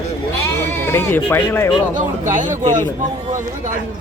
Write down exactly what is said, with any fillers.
கடைசி ஃபைனலாக எவ்வளோ அமௌண்ட் தெரியல.